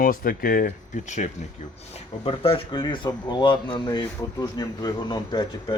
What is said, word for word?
Діагностики підшипників. Обертач коліс обладнаний потужним двигуном п'ять і п'ять